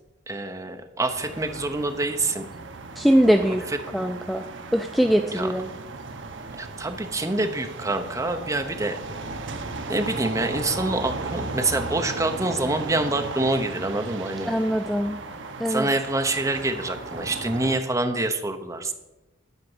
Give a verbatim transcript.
Ee, affetmek zorunda değilsin. Kin de Affet büyük kanka. Öfke getiriyor. ya tabii kin de büyük kanka. Ya bir de ne bileyim ya insanın o aklı mesela boş kaldığın zaman bir anda aklına o gelir anladın mı? Hani Anladım. sana Evet. yapılan şeyler gelir aklına. İşte niye falan diye sorgularsın.